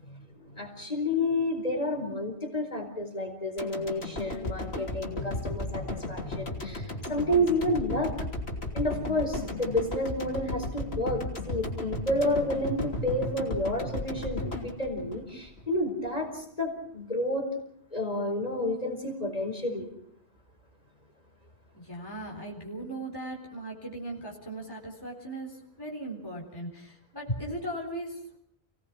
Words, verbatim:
Actually, there are multiple factors like this: innovation, marketing, customer satisfaction, sometimes even luck. And of course, the business model has to work. See, if people are willing to pay for your solution repeatedly, you know, that's the growth, uh, you know, you can see potentially. Yeah, I do know that marketing and customer satisfaction is very important. But is it always